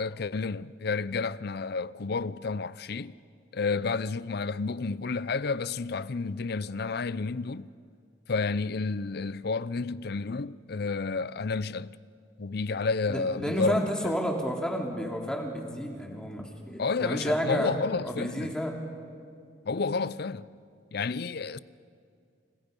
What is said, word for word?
كلمه يا رجاله احنا كبار وبتاع ما اعرفش ايه. آه، بعد اذنكم انا بحبكم وكل حاجه، بس انتوا عارفين ان الدنيا مزنقه معايا اليومين دول. فيعني ال- الحوار اللي انتوا بتعملوه آه، انا مش قده، وبيجي عليا ل- لانه فعلا بضرب. تحسه غلط، هو فعلا بي هو فعلا بيأذيني يعني، هو ما اه يا بيعملش باشا اي هو حاجه، غلط هو بيأذيني فعلا. فعلا. هو غلط فعلا. يعني ايه